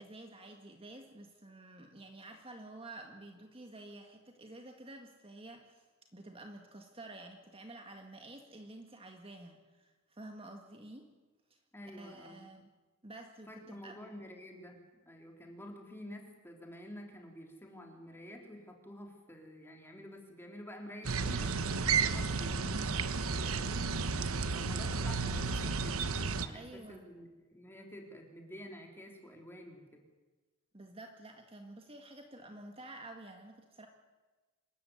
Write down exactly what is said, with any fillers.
ازاز عادي ازاز بس يعني عارفه اللي هو بيدوكي زي حته ازازه كده بس هي بتبقى متكسره يعني بتتعمل على المقاس اللي انت عايزاها فاهمه قصدي ايه ايوه اه آه بس وكنت فاكره موضوع بقى المرايات ده. ايوه كان برضو في ناس زمايلنا كانوا بيرسموا على المرايات ويحطوها في، يعني يعملوا، بس بيعملوا بقى مرايه ويحطوها في الكاميرات بتاعته على اساس ايوه ان إن هي تبقى مديه انعكاس والوان وكده. بالظبط لا كان بصي حاجه بتبقى ممتعه قوي يعني انا كنت بصراحه